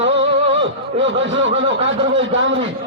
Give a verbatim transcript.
Yo, yo, yo, yo, yo,